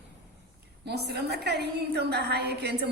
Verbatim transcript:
Mostrando a carinha então da Raya, que antes eu